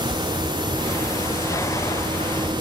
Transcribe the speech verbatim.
(no speech)